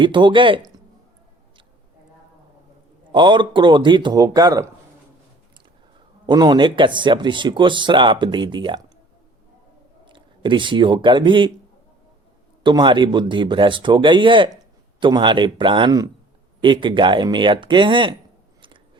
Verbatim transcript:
हो गए और क्रोधित होकर उन्होंने कश्यप ऋषि को श्राप दे दिया। ऋषि होकर भी तुम्हारी बुद्धि भ्रष्ट हो गई है, तुम्हारे प्राण एक गाय में अटके हैं,